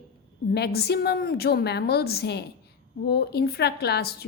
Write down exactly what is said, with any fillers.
maximum जो mammals हैं वो इंफ्रा क्लास